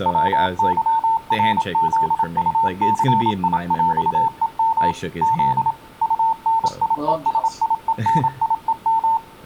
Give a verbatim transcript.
So I, I was like, the handshake was good for me. Like, it's gonna be in my memory that I shook his hand. So. Well, I'm jealous.